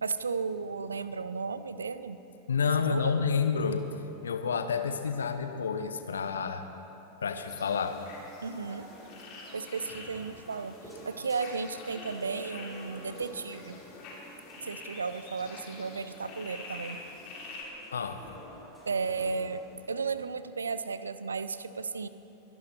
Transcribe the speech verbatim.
Mas tu lembra o nome dele? Não, eu não lembro. Eu vou até pesquisar depois pra, pra te falar. Uhum. Eu esqueci que eu não falo. Aqui a gente tem também um detetive. Não sei se tu já ouviu falar assim, jogo de tabuleiro também. Ah. É, eu não lembro muito bem as regras, mas tipo assim,